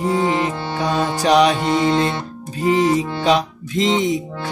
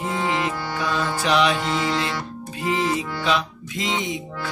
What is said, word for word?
ভিক্ষা চাহিলে ভিক্ষা ভিক্ষা